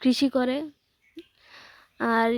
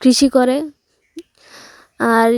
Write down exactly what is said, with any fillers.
কৃষি করে। আর